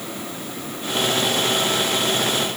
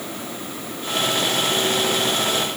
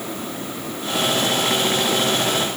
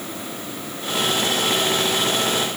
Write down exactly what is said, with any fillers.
(no speech)